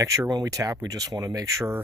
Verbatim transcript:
Make sure when we tap, we just want to make sure